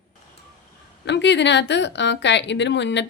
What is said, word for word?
നമുക്ക് ഇതിനകത്ത് ഇതിന് മുന്നേ